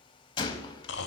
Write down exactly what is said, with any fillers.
(no speech)